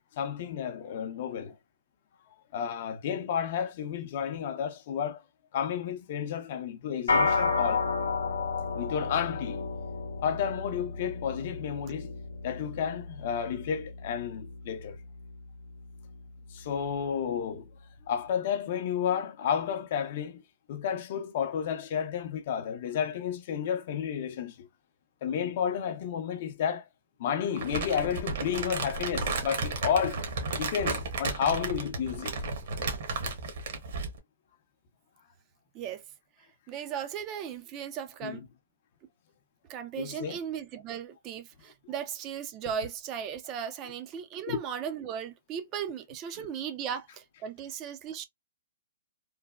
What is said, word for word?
something uh, uh, novel. Uh, then perhaps you will joining others who are coming with friends or family to exhibition hall with your auntie. Furthermore, you create positive memories that you can uh, reflect and later. So after that, when you are out of traveling, you can shoot photos and share them with others, resulting in stranger-friendly relationship. The main problem at the moment is that money may be able to bring your happiness, but it all depends on how you use it. Yes. There is also the influence of com- Hmm. You Compassion, say? invisible thief that steals joy si- si- silently. In the modern world, people, me- social media continuously